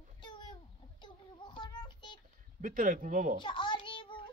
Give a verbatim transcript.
بالتليفون بابا.